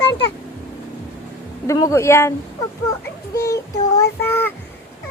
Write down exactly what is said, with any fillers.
Dumugo yan. Opo, dito sa